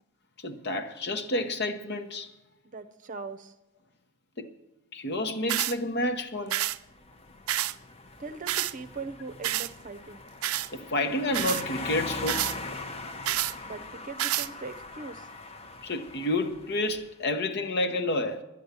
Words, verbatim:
So that's just the excitement. That's chaos. The chaos makes like a match fun. Tell them the people who end up fighting. The fighting are not cricket sport. But cricket becomes the excuse. So you twist everything like a lawyer.